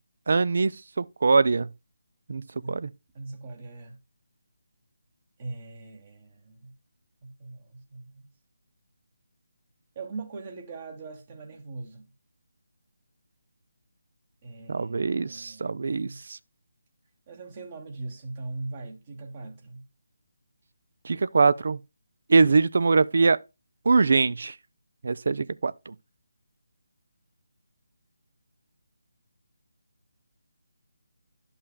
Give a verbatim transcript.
Anisocória. Anisocória. Anisocória, é. É... É alguma coisa ligada ao sistema nervoso. Talvez, É... talvez. Mas eu não sei o nome disso, então vai, dica quatro. Dica quatro. Exige tomografia urgente. Essa é a dica quatro.